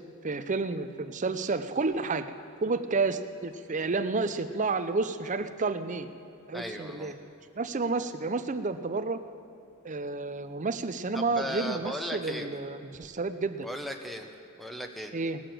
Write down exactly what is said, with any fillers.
في فيلم، في مسلسل، في كل حاجه، في بودكاست، في اعلان ناقص يطلع اللي بص مش عارف يطلع لي منين. اقسم ايوه بالله نفس الممثل. يا مسلم ده انت بره. آه، ممثل طب السينما غير آه، بقول ممثل لك ايه المسلسلات جدا. بقول لك ايه بقول لك ايه ايه